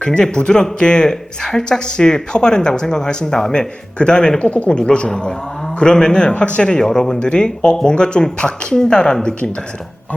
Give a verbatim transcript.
굉장히 부드럽게 살짝씩 펴바른다고 생각을 하신 다음에 그 다음에는 꾹꾹꾹 눌러주는 거예요. 그러면은 확실히 여러분들이 어 뭔가 좀 박힌다라는 느낌이 딱 들어.